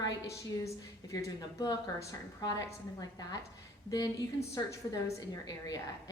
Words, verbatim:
copyright issues, if you're doing a book or a certain product, something like that, then you can search for those in your area.